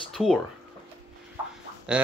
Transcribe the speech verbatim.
tour.